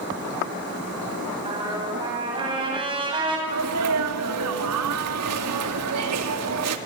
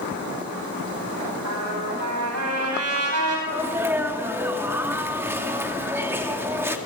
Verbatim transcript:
(no speech)